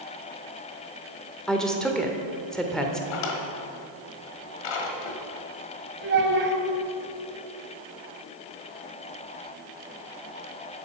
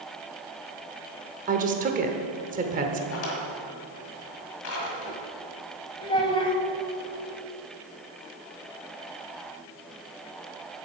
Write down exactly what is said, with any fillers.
I just took it, said Patsy.